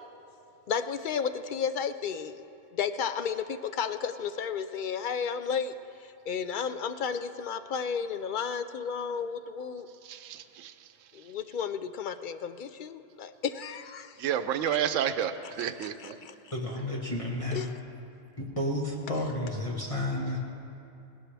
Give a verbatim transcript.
like we said with the T S A thing, they call, I mean, the people calling customer service saying, hey, I'm late, and I'm I'm trying to get to my plane, and the line too long, with the woo. What you want me to do, come out there and come get you? Like, yeah, bring your ass out here. Look, I'll let you know now. Both parties have signed